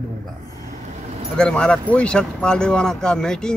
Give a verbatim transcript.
दूंगा। अगर हमारा कोई शर्त पार्टी वाला का मीटिंग